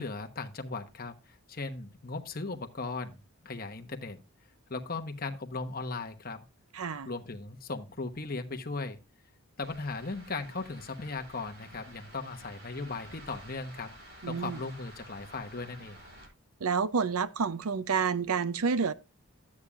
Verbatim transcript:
เหลือต่างจังหวัดครับเช่นงบซื้ออุปกรณ์ขยายอินเทอร์เน็ตแล้วก็มีการอบรมออนไลน์ครับค่ะรวมถึงส่งครูพี่เลี้ยงไปช่วยแต่ปัญหาเรื่องการเข้าถึงทรัพยากรนะครับยังต้องอาศัยนโยบายที่ต่อเนื่องครับอืและความร่วมมมือจากหลายฝ่ายด้วยนั่นเองแล้วผลลัพธ์ของโครงการการช่วยเหลือ